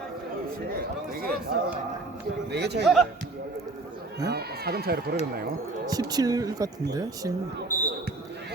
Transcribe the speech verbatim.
네 개 차이 나요. 네? 사 점 차이로 벌어졌나요? 십칠 같은데? 십...